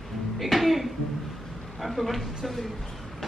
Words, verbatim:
Again, I forgot to tell you.